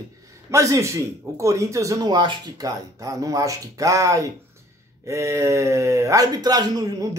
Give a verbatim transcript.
Mas enfim, o Corinthians eu não acho que cai, tá? Não acho que cai. É... A arbitragem não, não